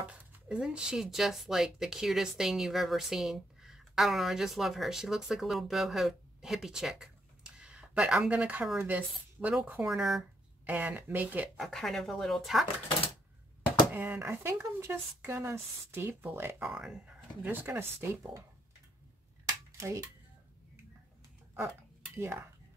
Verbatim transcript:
Isn't she just like the cutest thing you've ever seen? I don't know, I just love her. She looks like a little boho hippie chick. But I'm going to cover this little corner and make it a kind of a little tuck. And I think I'm just going to staple it on. I'm just going to staple. Right? Uh, yeah.